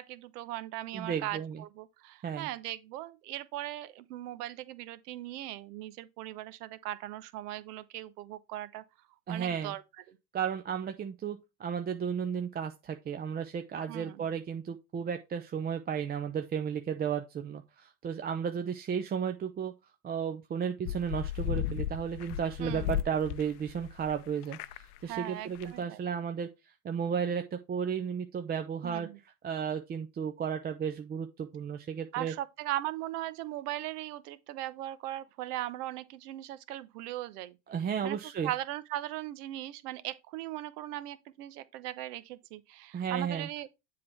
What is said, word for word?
কি দুটো ঘন্টা আমি আমার দেখবো কাজ আমি। করব। হ্যাঁ। হ্যাঁ, দেখব। এরপরে মোবাইল থেকে বিরতি নিয়ে নিজের পরিবারের সাথে কাটানোর সময়গুলোকে উপভোগ করাটা অনেক হ্যাঁ, দরকারি। কারণ আমরা কিন্তু আমাদের দৈনন্দিন কাজ থাকে। আমরা সে কাজের হুম। পরে কিন্তু খুব একটা সময় পাই না আমাদের ফ্যামিলিকে দেওয়ার জন্য। তো আমরা যদি সেই সময়টুকু অ ফোনের পিছনে নষ্ট করে ফেলি তাহলে কিন্তু আসলে হুম। ব্যাপারটা আরো বে ভীষণ খারাপ হয়ে যায়। তো হ্যাঁ, সেক্ষেত্রে কিন্তু একদমই তাই। আসলে আমাদের অ্যা মোবাইলের একটা পরিমিত ব্যবহার হুম। আ কিন্তু করাটা বেশ গুরুত্বপূর্ণ। সেক্ষেত্রে আর সবথেকে আমার মনে হয় যে মোবাইলের এই অতিরিক্ত ব্যবহার করার ফলে আমরা অনেক কিছু জিনিস আজকাল ভুলেও যাই। হ্যাঁ, মানে খুব অবশ্যই। সাধারণ, সাধারণ জিনিস মানে এক্ষুনি মনে করুন আমি একটা জিনিস একটা জায়গায় রেখেছি। হ্যাঁ, আমাকে হ্যাঁ। যদি